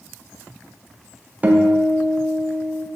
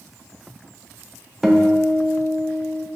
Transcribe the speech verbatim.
(no speech)